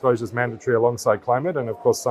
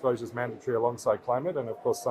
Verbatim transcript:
Disclosure is mandatory alongside climate, and of course